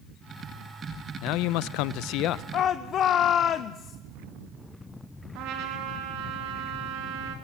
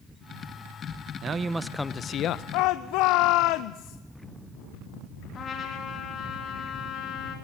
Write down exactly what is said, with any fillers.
Now you must come to see us. Advance!